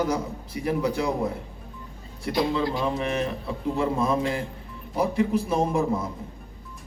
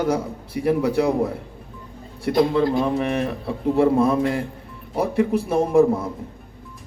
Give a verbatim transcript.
Season बचा हुआ है सितंबर माह में, अक्टूबर माह में और फिर कुछ नवंबर माह में।